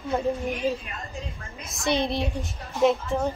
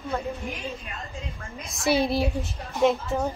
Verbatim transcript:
बड़ी movie serial देखते हो।